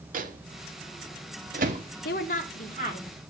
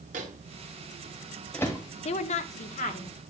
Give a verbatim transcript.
They were not to be had.